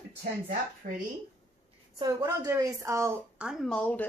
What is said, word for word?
It turns out pretty. So what I'll do is I'll unmold